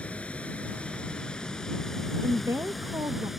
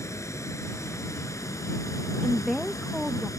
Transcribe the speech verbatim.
In Bay Caldwell.